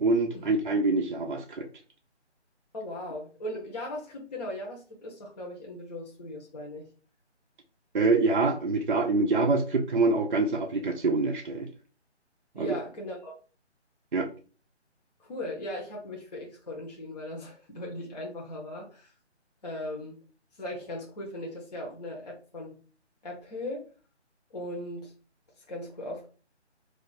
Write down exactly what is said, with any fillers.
und ein klein wenig JavaScript. Oh wow. Und JavaScript, genau, JavaScript ist doch, glaube ich, in Visual Studios, meine ich. Äh, ja, mit, mit JavaScript kann man auch ganze Applikationen erstellen. Also, ja, genau. Ja. Cool. Ja, ich habe mich für Xcode entschieden, weil das deutlich einfacher war. Ähm, das ist eigentlich ganz cool, finde ich. Das ist ja auch eine App von Apple und das ist ganz cool auf,